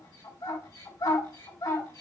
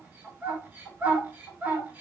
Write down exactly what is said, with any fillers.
(no speech)